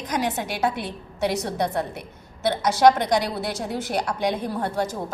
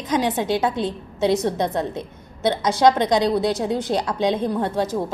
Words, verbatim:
खाण्यासाठी टाकली तरी सुद्धा चालते। तर अशा प्रकारे उद्याच्या दिवशी आपल्याला ही महत्त्वाची उपाय